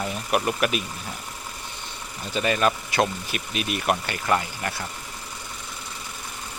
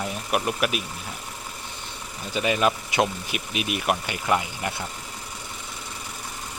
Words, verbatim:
กดรูปกระดิ่งนะฮะเราจะได้รับชมคลิปดีๆก่อนใครๆนะครับ